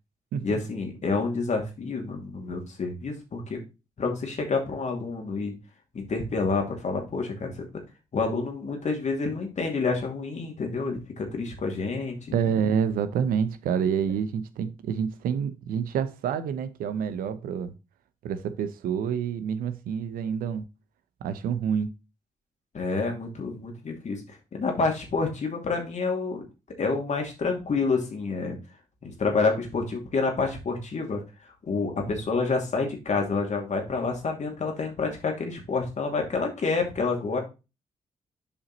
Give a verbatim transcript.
E assim, é um desafio no, no meu serviço, porque para você chegar para um aluno e interpelar para falar, poxa, cara, você tá-" o aluno muitas vezes ele não entende, ele acha ruim, entendeu? Ele fica triste com a gente. É, exatamente, cara. E aí a gente tem, a gente tem, a gente já sabe, né, que é o melhor para para essa pessoa e mesmo assim eles ainda acham ruim. É muito, muito difícil. E na parte esportiva, para mim, é o, é o mais tranquilo, assim, é a gente trabalhar com esportivo, porque na parte esportiva, o, a pessoa ela já sai de casa, ela já vai para lá sabendo que ela está indo praticar aquele esporte. Então ela vai porque ela quer, porque ela gosta.